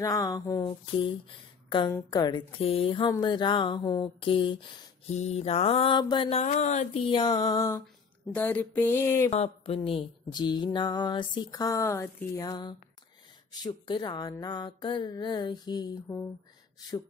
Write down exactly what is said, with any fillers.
राहों के कंकड़ थे हम राहों के, हीरा बना दिया दर पे अपने जीना सिखा दिया। शुक्राना कर रही हूँ शुक्र